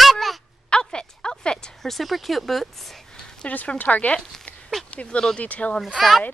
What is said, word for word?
Outfit. Outfit. Her super cute boots. They're just from Target. They have a little detail on the side.